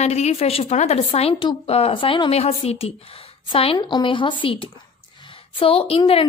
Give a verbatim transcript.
ninety degree phase shift பண்ணா that is sin two uh, sin omega ct sin omega ct. So இந்த